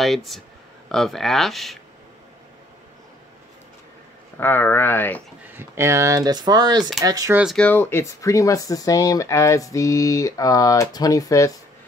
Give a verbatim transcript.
sides of ash. Alright, and as far as extras go, it's pretty much the same as the uh, twenty-fifth